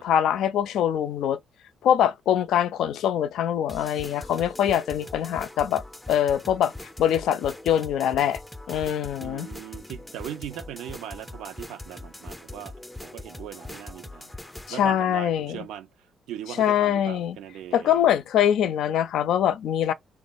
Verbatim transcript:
ภาระให้พวกโชว์รูมรถพวกแบบกรมการขนส่งหรือทางหลวงอะไรอย่างเงี้ยเขาไม่ค่อยอยากจะมีปัญหากับแบบเออพวกแบบบริษัทรถยนต์อยู่แล้วแหละอืมแต่ว่าจริงๆถ้าเป็นนโยบายรัฐบาลที่ผลักดันมันมาว่าก็เห็นด้วยนะไม่น่ามีปัญหาใช่เชื่อมั่นอยู่ที่ว่าจะทำหรือเปล่าแต่ก็เหมือนเคยเห็นแล้วนะคะว่าแบบมี